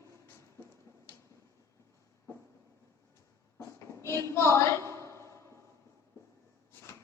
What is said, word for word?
involved